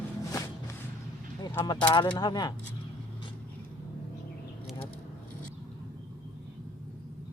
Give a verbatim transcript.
ไม่ธรรมดาเลยนะครับเนี่ย